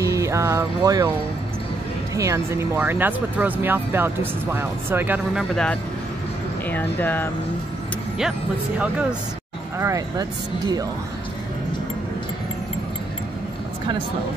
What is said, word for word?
the uh, royal hands anymore, and that's what throws me off about Deuces Wild. So I got to remember that. And um, yeah, let's see how it goes. All right, let's deal. It's kind of slow.